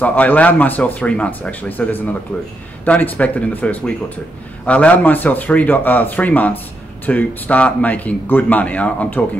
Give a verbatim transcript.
So I allowed myself three months actually, so there's another clue. Don't expect it in the first week or two. I allowed myself three, uh, three months to start making good money. I'm talking